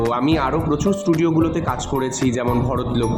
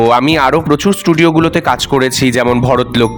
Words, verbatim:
আমি আরও প্রচুর স্টুডিওগুলোতে কাজ করেছি, যেমন ভরতলোক